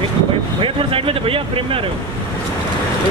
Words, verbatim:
भैया थोड़ा साइड में, भैया फ्रेम में आ रहे हो।